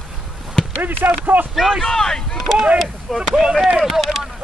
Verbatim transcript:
Move yourselves across, boys! Support it! Support it!